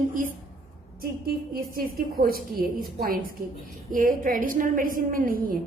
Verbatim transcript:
इस चीज की इस चीज की खोज की है, इस पॉइंट्स की। ये ट्रेडिशनल मेडिसिन में नहीं है।